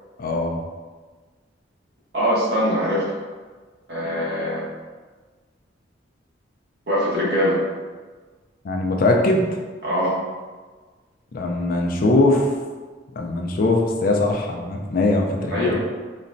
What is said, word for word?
اه. اه استنى عرفت. آه. وقفة رجالة. يعني متأكد؟ اه. لما نشوف. لما نشوف، بس هي صح عامة، ما هي وقفة ايوه. رجالة.